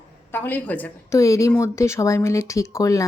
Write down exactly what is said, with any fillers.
তাহলেই হয়ে যাবে। তো এরই মধ্যে সবাই মিলে ঠিক করলাম